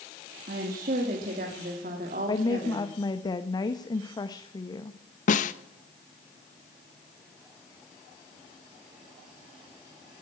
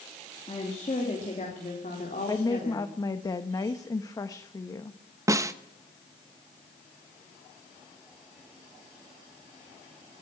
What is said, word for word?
I am sure they take after their father altogether. I'd make up my bed nice and fresh for you.